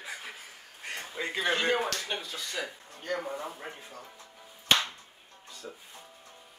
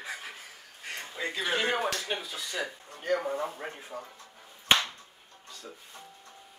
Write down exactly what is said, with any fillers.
Wait, give me a Did you hear what this nigga just said? Yeah, man, I'm ready, fam. So,